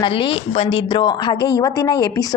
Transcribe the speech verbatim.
ನಲ್ಲಿ ಬಂದಿದ್ರು. ಹಾಗೆ ಇವತ್ತಿನ ಎಪಿಸೋಡ್